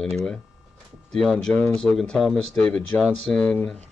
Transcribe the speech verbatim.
Anyway, Deion Jones, Logan Thomas, David Johnson,